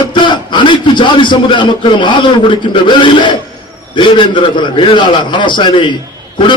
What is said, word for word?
அனைத்து ஜாதி சமுதாய மக்களும் ஆதரவு கொடுக்கின்ற வேளையிலே தேவேந்திர குல வேளாளர் அரசனை